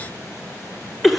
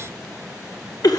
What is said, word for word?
(no speech)